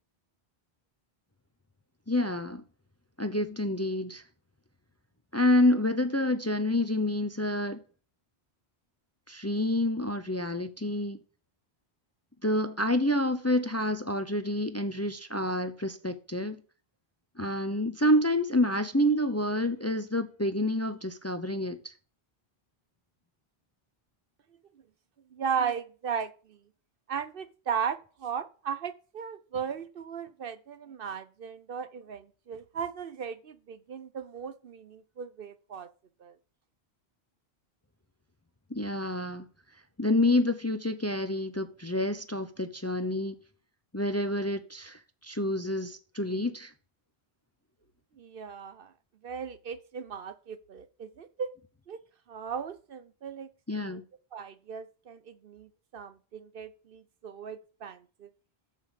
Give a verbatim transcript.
Yeah, a gift indeed. And whether the journey remains a dream or reality, the idea of it has already enriched our perspective. And sometimes imagining the world is the beginning of discovering it. Yeah, exactly. And with that thought, I'd say a world tour, whether imagined or eventual, has already begun the most meaningful way possible. Yeah, then may the future carry the rest of the journey wherever it chooses to lead. Yeah, well, it's remarkable, isn't it? Like how simple Yeah, exchange of ideas can ignite something that feels so expansive.